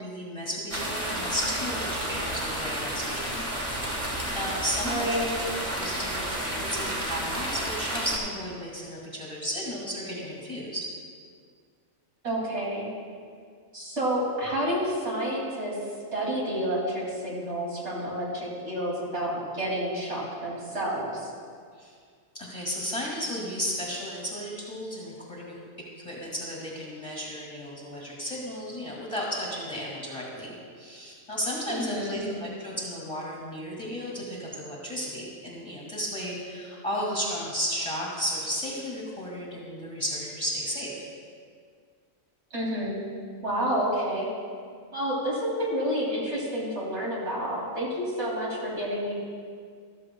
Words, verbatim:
really mess with each other, and it's still really creative to play against each other. Now, some of the frequency patterns, which helps people with mixing up each other's signals or getting confused. Okay. So, how do scientists study the electric signals from electric fields without getting shocked themselves? Okay, so scientists will use special insulated tools and recording e- equipment so that they can measure needles' electric signals, you know, without touching the animal directly. Now, sometimes they'll place electrodes in the water near the eel to pick up the electricity, and you know, this way, all the strong shocks are safely recorded and the researchers stay safe. Mm-hmm. Wow, okay. Well, this has been really interesting to learn about. Thank you so much for giving me